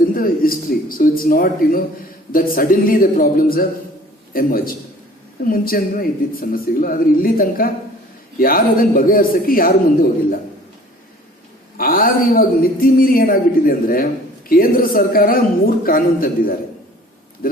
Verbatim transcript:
in the history. So it's not, you know, that suddenly the problems have emerged. ಮುಂಚೆನೂ ಇದ್ದಿದ್ದ ಸಮಸ್ಯೆಗಳು, ಆದ್ರೆ ಇಲ್ಲಿ ತನಕ ಯಾರು ಅದನ್ನು ಬಗೆಹರಿಸಕ್ಕೆ ಯಾರು ಮುಂದೆ ಹೋಗಿಲ್ಲ. ಆದ್ರೆ ಇವಾಗ ಮಿತಿ ಮೀರಿ ಏನಾಗ್ಬಿಟ್ಟಿದೆ ಅಂದ್ರೆ ಕೇಂದ್ರ ಸರ್ಕಾರ ಮೂರು ಕಾನೂನು ತಂದಿದ್ದಾರೆ.